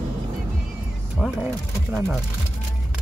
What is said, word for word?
Well, hey, what can I know?